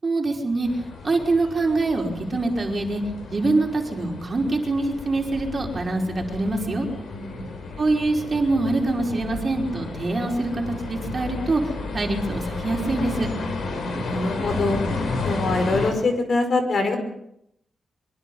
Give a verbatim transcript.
そうですね。相手の考えを受け止めた上で、自分の立場を簡潔に説明するとバランスが取れますよ。こういう視点もあるかもしれませんと提案する形で伝えると、対立を避けやすいです。なるほど。今日はいろいろ教えてくださってありが